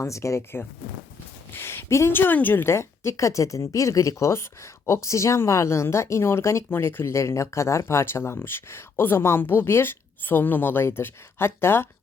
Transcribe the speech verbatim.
yapmanız gerekiyor. Birinci öncülde dikkat edin, bir glikoz oksijen varlığında inorganik moleküllerine kadar parçalanmış. O zaman bu bir solunum olayıdır. Hatta